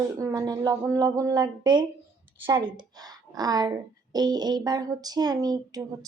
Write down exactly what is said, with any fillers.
মানে লবণ লবণ লাগবে শাড়িতে। আর এই এইবার হচ্ছে আমি একটু হচ্ছে